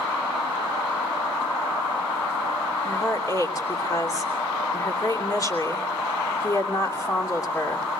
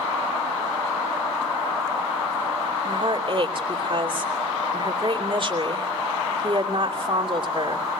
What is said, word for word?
My heart ached because, in her great misery, he had not fondled her